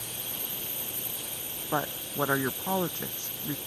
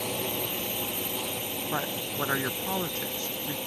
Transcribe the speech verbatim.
But what are your politics?